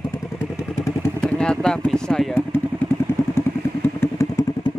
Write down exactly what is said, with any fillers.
Ternyata bisa ya.